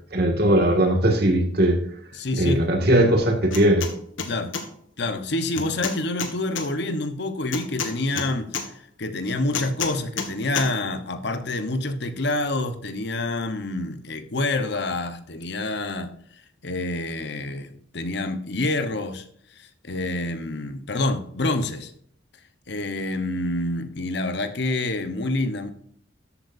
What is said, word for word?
tiene todo, la verdad. No sé si viste Sí, eh, la sí, cantidad de cosas que tiene. claro, claro. Sí, sí, vos sabés que yo lo estuve revolviendo un poco y vi que tenía, que tenía muchas cosas, que tenía, aparte de muchos teclados, tenía mm, eh, cuerdas, tenía, eh, tenía hierros, eh, perdón, bronces. Eh, y la verdad que muy linda.